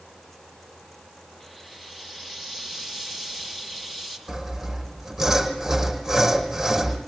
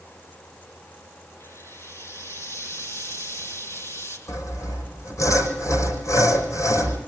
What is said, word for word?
(no speech)